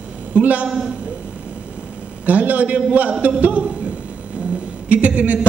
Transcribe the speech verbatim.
Ulang. Kalau dia buat betul-betul, kita kena